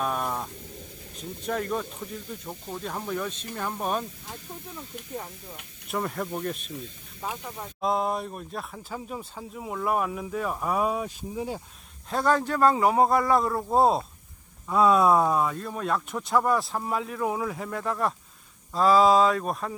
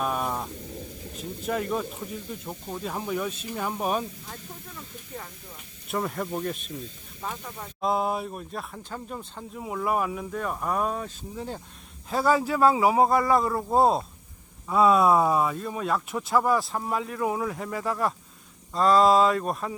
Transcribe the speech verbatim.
아 진짜 이거 토질도 좋고 어디 한번 열심히 한번 아 토질은 그렇게 안 좋아 좀 해보겠습니다. 마사바 아 이거 이제 한참 좀 산 좀 올라왔는데요. 아 힘드네요. 해가 이제 막 넘어가려 그러고 아 이거 뭐 약초 잡아 산만리로 오늘 헤매다가 아 이거 한